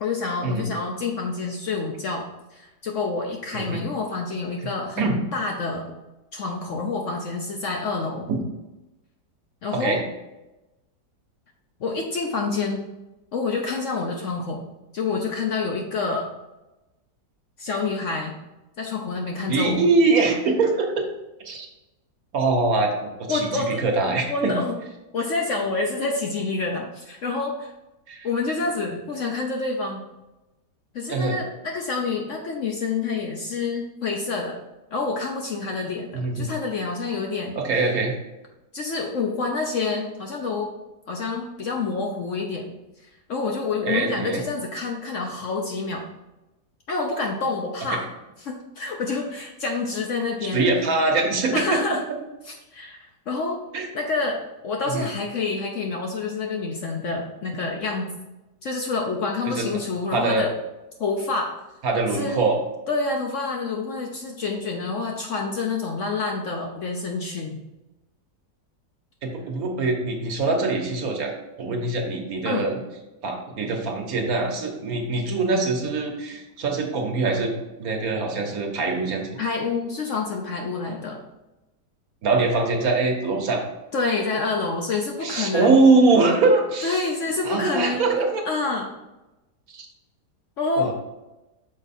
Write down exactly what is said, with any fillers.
我就想要我就想要进房间睡午觉，结果我一开门，因为我房间有一个很大的窗口，然后我房间是在二楼，然后 OK，我一进房间，然后我就看向我的窗口，结果我就看到有一个小女孩在窗口那边看着我。咦，哦，我我起鸡皮疙瘩哎。我我我现在想，我也是在起鸡皮疙瘩。然后我们就这样子互相看着对方，可是那个那个小女那个女生她也是灰色的，然后我看不清她的脸的，嗯、就是她的脸好像有点 OK OK，就是五官那些好像都好像比较模糊一点。然后我就我我们两个就这样子看看了好几秒，哎，我不敢动，我怕，我就僵直在那边。谁也怕这样子。然后那个我到现在还可以、嗯、还可以描述，就是那个女生的那个样子，就是除了五官看不清楚，然后她的头发，她的轮廓，对啊，头发她的轮廓就是卷卷的，然后她穿着那种烂烂的连身裙。哎，不不不，你你说到这里，其实我想我问一下你你的房、嗯、你的房间啊，是你你住那时是算是公寓还是那个好像是排屋这样子？排屋，是双层排屋来的。然后你的房间在楼上，对，在二楼，所以是不可能。哦，对，所以是不可能。嗯，哦，